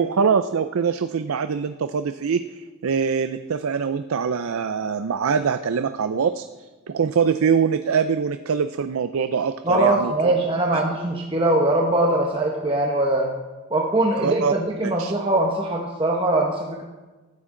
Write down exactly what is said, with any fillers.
وخلاص لو كده شوف الميعاد اللي أنت فاضي فيه، آآ نتفق أنا وأنت على ميعاد هاكلمك على الواتس تكون فاضي فيه ونتقابل ونتكلم في الموضوع ده أكتر يعني خلاص وكده. ماشي، أنا ما عنديش مشكلة، ويا رب أقدر أساعدكم يعني و وأكون قدرت خلا أديك النصيحة وأنصحك الصراحة نصيحتك